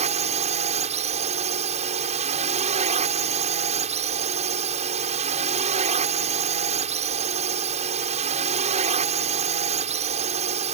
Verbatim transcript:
(no speech)